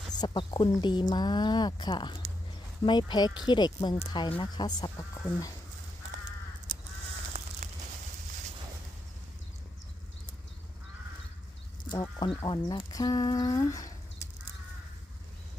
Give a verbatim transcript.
สรรพคุณดีมากค่ะไม่แพ้ขี้เหล็กเมืองไทยนะคะสรรพคุณดอกอ่อนๆนะคะ